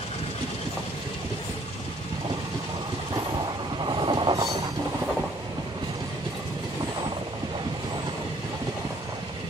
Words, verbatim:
(no speech)